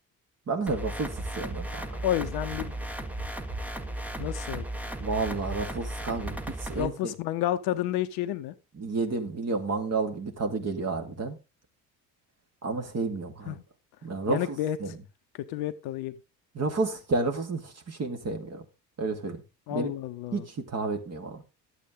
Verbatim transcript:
Ben mesela Ruffles istiyorum. O yüzden bir nasıl? Vallahi Ruffles kanka hiç Ruffles ezmedim. mangal tadında hiç yedin mi? Yedim biliyorum mangal gibi tadı geliyor harbiden. Ama sevmiyorum kanka. Ben Yanık bir Ruffles et. sevmiyorum. Kötü bir et tadı yedim. Ruffles yani Ruffles'ın hiçbir şeyini sevmiyorum. Öyle söyleyeyim. Benim Allah Allah. hiç hitap etmiyor bana.